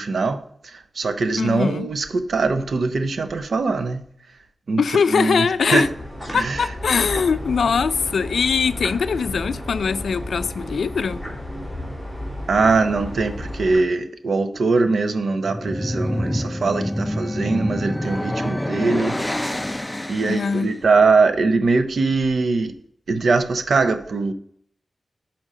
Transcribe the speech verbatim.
final, só que eles não Uhum. escutaram tudo que ele tinha pra falar, né? Então, Nossa, e tem previsão de quando vai sair o próximo livro? ah, não tem, porque o autor mesmo não dá previsão, ele só fala que tá fazendo, mas ele tem o ritmo dele, e aí Ah, ele tá, ele meio que, entre aspas, caga pro,